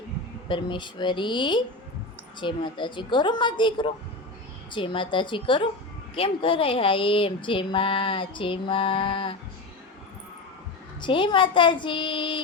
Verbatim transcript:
પરમેશ્વરી જય માતાજી કરો માં દીકરો, જય માતાજી કરો. કેમ કરાય? હા એમ. જય માં, જય માં, જય માતાજી.